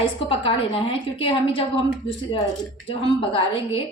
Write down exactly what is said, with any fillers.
इसको पका लेना है, क्योंकि हमें जब हम जब हम बघारेंगे